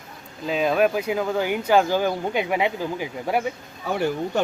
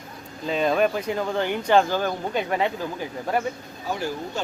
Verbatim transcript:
એટલે હવે પછીનો બધો ઇન્ચાર્જ હવે હું મુકેશભાઈને આપી દઉં. મુકેશભાઈ બરાબર આવડે